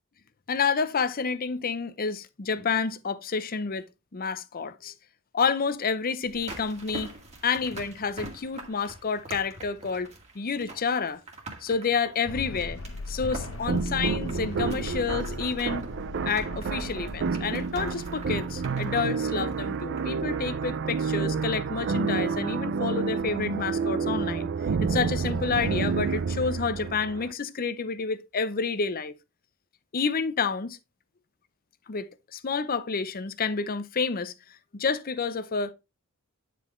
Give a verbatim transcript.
Another fascinating thing is Japan's obsession with mascots. Almost every city, company, and event has a cute mascot character called Yuruchara. So they are everywhere. So s- on signs, in commercials, even at official events. And it's not just for kids, adults love them too. People take pic- pictures, collect merchandise, and even follow their favorite mascots online. It's such a simple idea, but it shows how Japan mixes creativity with everyday life. Even towns with small populations can become famous just because of a